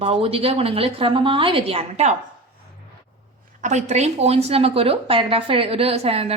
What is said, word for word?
ഭൗതിക ഗുണങ്ങൾ ക്രമമായ വ്യതിയാനം കേട്ടോ. അപ്പോൾ ഇത്രയും പോയിന്റ്സ് നമുക്കൊരു പാരഗ്രാഫ് ഒരു